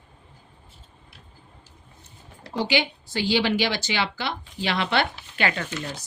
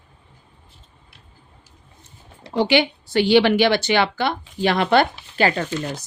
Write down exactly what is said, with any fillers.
Okay, सो ये बन गया बच्चे आपका यहाँ पर कैटरपिलर्स।